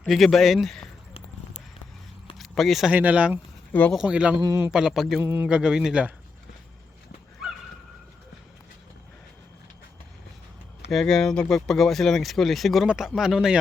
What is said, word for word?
gigibain. Pag-isahin na lang. Iwan ko kung ilang palapag yung gagawin nila. Kaya nagpagawa sila ng school eh. Siguro mata, maano na yan.